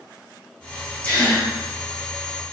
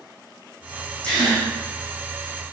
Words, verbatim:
(no speech)